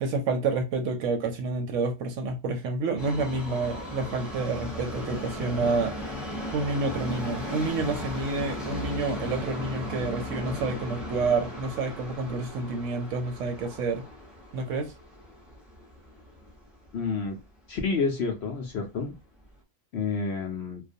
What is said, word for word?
esa falta de respeto que ocasionan entre dos personas, por ejemplo, no es la misma la falta de respeto que ocasiona un niño a otro niño. Un niño no se mide, un niño, el otro niño que recibe no sabe cómo actuar, no sabe cómo controlar sus sentimientos, no sabe qué hacer. ¿No crees? Mm, sí, es cierto, es cierto. Em,